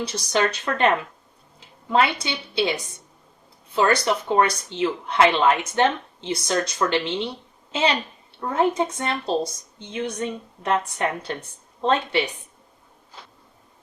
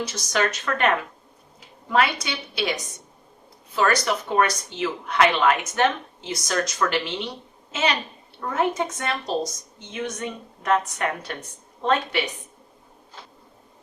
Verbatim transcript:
to search for them. My tip is, first, of course, you highlight them, you search for the meaning, and write examples using that sentence, like this.